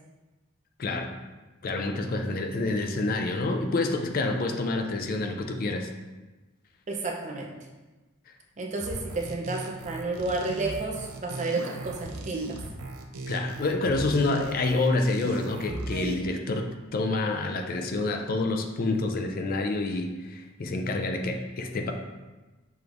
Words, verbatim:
Claro, claro, muchas cosas en el, en el escenario, ¿no? Y puedes, to- claro, puedes tomar atención a lo que tú quieras. Entonces, si te sentás hasta en un lugar de lejos, vas a ver otras cosas distintas. Claro, bueno, pero eso es una, hay obras y hay obras, ¿no? Que, que el director toma la atención a todos los puntos del escenario y, y se encarga de que esté pa-